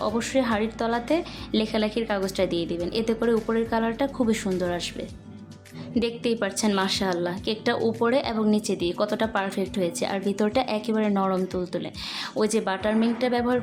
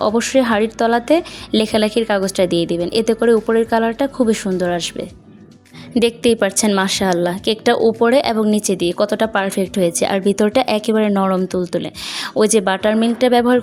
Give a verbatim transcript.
অবশ্যই হাঁড়ির তলাতে লেখালেখির কাগজটা দিয়ে দিবেন, এতে করে উপরের কালারটা খুবই সুন্দর আসবে। দেখতেই পাচ্ছেন মাশাআল্লাহ কেকটা উপরে এবং নিচে দিয়ে কতটা পারফেক্ট হয়েছে, আর ভিতরটা একেবারে নরম তুলতুলে। ওই যে বাটার মিল্কটা ব্যবহার